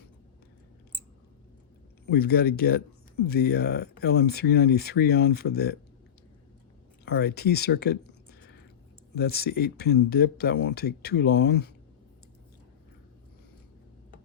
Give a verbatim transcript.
we've got to get the uh, L M three ninety-three on for the R I T circuit. That's the eight pin dip. That won't take too long.